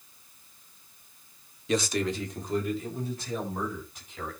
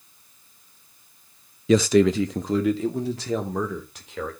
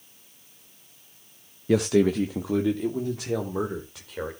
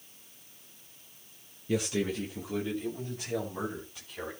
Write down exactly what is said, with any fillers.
Yes, David, he concluded, it will entail murder to carry